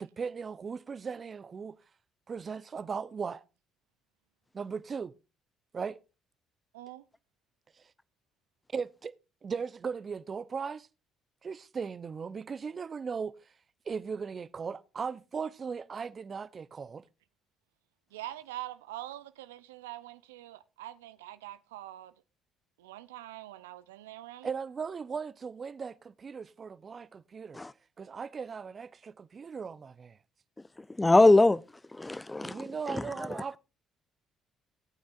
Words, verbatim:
depending on who's presenting and who presents about what. Number two, right? Mm-hmm. If there's going to be a door prize, just stay in the room because you never know if you're going to get called. Unfortunately, I did not get called. Yeah, I think out of all of the conventions I went to, I think I got called one time when I was in their room. And I really wanted to win that Computers for the Blind computer because I could have an extra computer on my hands. Oh, Lord. You know I know how to operate.